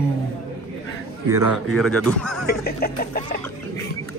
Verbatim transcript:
Kira kira jatuh.